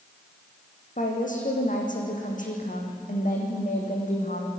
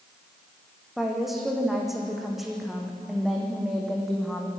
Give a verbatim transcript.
Fighters from the knights of the country come, and then he made them do homage